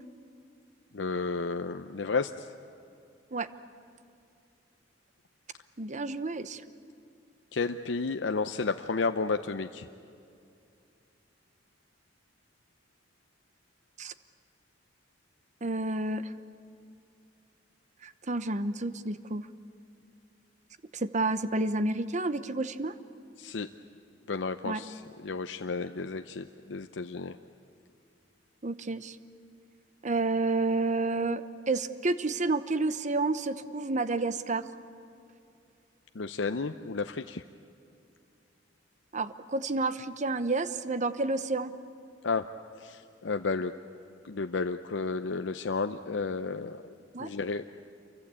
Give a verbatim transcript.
Le... L'Everest? Ouais, bien joué. Quel pays a lancé la première bombe atomique? Euh... Attends, j'ai un doute du coup. C'est pas, c'est pas les Américains avec Hiroshima? Si, bonne Ouais, réponse. Hiroshima et Nagasaki, les États-Unis. ok. Euh, Est-ce que tu sais dans quel océan se trouve Madagascar? L'Océanie ou l'Afrique? Alors, continent africain, yes, mais dans quel océan? Ah, euh, bah, le, le, bah, le- le- l'océan Indi- euh, je Ouais. dirais